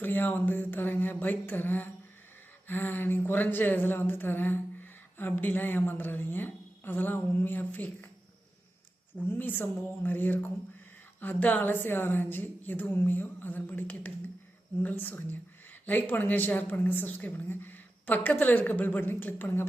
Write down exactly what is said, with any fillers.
ஃப்ரீயாக வந்து தரேங்க, பைக் தரேன், நீங்கள் குறைஞ்ச இதில் வந்து தரேன் அப்படிலாம் ஏமாந்துடாதீங்க. அதெல்லாம் உண்மையாக ஃபேக். உண்மை சம்பவம் நிறைய இருக்கும். அதை அலசி ஆராய்ஞ்சு எது உண்மையோ அதன்படி கேட்டுங்க. உங்கள் சுகன்யா. லைக் பண்ணுங்கள், ஷேர் பண்ணுங்கள், சப்ஸ்கிரைப் பண்ணுங்கள். பக்கத்தில் இருக்க பெல் பட்டனையும் கிளிக் பண்ணுங்கள்.